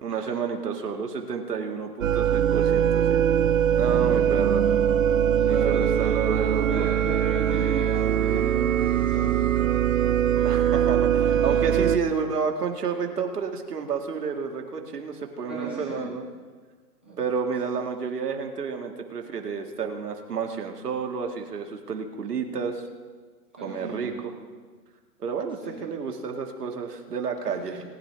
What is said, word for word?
Una semanita solo, setenta y uno punto seis por ciento, sí. No, mi perro. Mi perro está al lado de lo Aunque sí, sí, va con chorrito, pero es que un basurero es recochino, se puede uno enfermarlo. Pero mira, la mayoría de gente obviamente prefiere estar en una mansión solo, así se ve sus peliculitas, comer rico. Pero bueno, a usted que le gusta esas cosas de la calle.